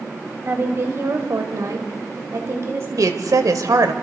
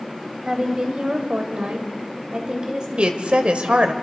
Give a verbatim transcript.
Having been here a fortnight, I think it is. It's set his heart